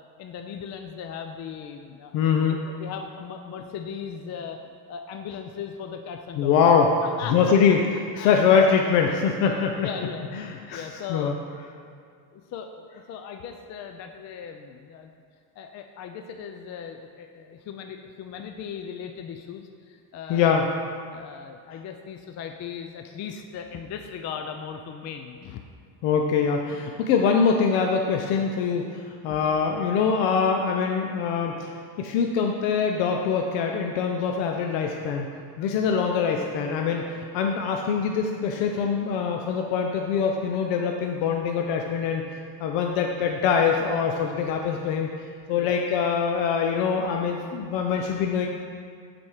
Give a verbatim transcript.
in the Netherlands they have the uh, mm-hmm. they have Mercedes uh, uh, ambulances for the cats and dogs. Wow, Mercedes, such royal treatment. yeah, yeah, yeah. So, so, so I guess uh, that is a, uh, I guess it is uh, humanity humanity related issues. Uh, yeah. Uh, I guess these societies, at least uh, in this regard, are more humane. Okay, yeah. Okay, one more thing. I have a question for you. Uh, you know, uh, I mean, uh, if you compare dog to a cat in terms of average lifespan, which has a longer lifespan? I mean, I'm asking you this question from uh, from the point of view of you know developing bonding attachment, and uh, once that pet dies or something happens to him, so like uh, uh, you know, I mean, one one should be knowing